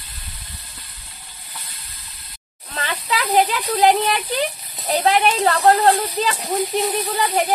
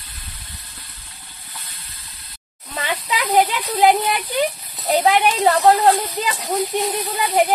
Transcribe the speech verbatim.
মাছটা ভেজে তুলে নিয়েছি, এবার এই লবণ হলুদ দিয়ে ফুল চিংড়িগুলো ভেজে